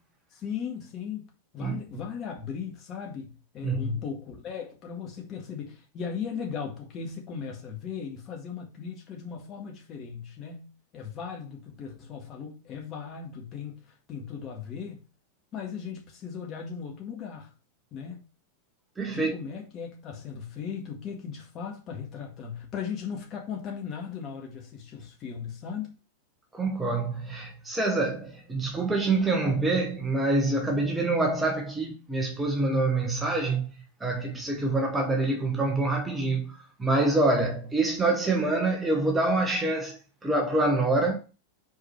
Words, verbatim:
Sim, sim. Vale, Hum, vale abrir, sabe, é, um uhum, pouco o leque para você perceber. E aí é legal, porque aí você começa a ver e fazer uma crítica de uma forma diferente, né? É válido o que o pessoal falou? É válido, tem, tem tudo a ver, mas a gente precisa olhar de um outro lugar, né? Ver perfeito. como é que é que está sendo feito, o que é que de fato está retratando, para a gente não ficar contaminado na hora de assistir os filmes, sabe? Concordo. César, desculpa te interromper, mas eu acabei de ver no WhatsApp aqui, minha esposa me mandou uma mensagem, ah, que precisa que eu vou na padaria ali comprar um pão rapidinho. Mas olha, esse final de semana eu vou dar uma chance pro, pro Anora,